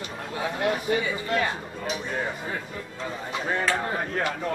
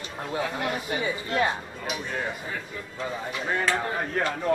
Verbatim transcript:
I will. Yeah. Oh, yeah. Man, I, yeah, I know.